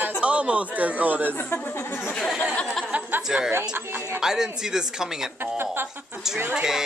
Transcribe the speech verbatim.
Almost as old as dirt. I didn't see this coming at all. The two K.